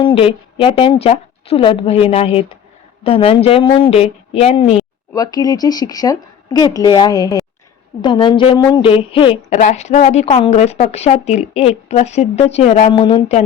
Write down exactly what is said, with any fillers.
मुंडे या त्यांच्या चुलत बहीण आहेत. धनंजय मुंडे यांनी वकिलीचे शिक्षण घेतले आहे. धनंजय मुंडे हे राष्ट्रवादी काँग्रेस पक्षातील एक प्रसिद्ध चेहरा म्हणून त्यांना